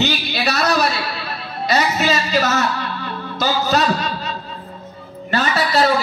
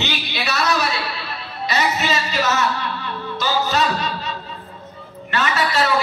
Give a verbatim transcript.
ठीक ग्यारह बजे एक्सीलेंस के बाद तुम सब नाटक करोगे।